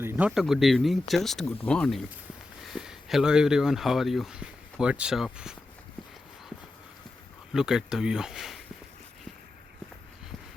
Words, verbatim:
Not a good evening, just good morning. Hello everyone, how are you? What's up? Look at the view.